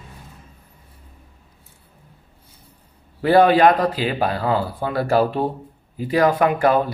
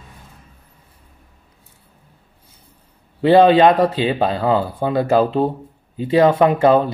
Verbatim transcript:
不要压到铁板哈，放的高度一定要放高。